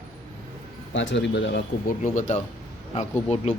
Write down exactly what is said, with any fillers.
પાછળથી બતાવો, આખું પોટલું બતાવો, આખું પોટલું